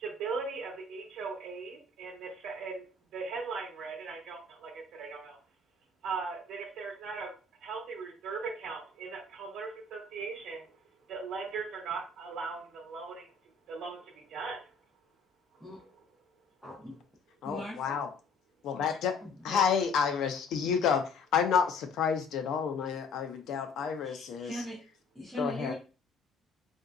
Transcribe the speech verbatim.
stability of the H O As and the, and the headline read, and I don't know, like I said, I don't know, uh, that if there's not a healthy reserve account in a homeowners association, that lenders are not allowing the loaning, to, the loan to be done. Oh, wow. Well, that, de- hey, Iris, you go. I'm not surprised at all, and I, I would doubt Iris is. Shani, Shani, go ahead.